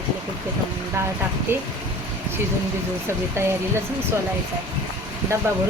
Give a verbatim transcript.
त्याच्यामुळे डाळ टाकते शिजून भिजून सगळी तयारी. लसूण सोलायचा आहे, डब्बा भरून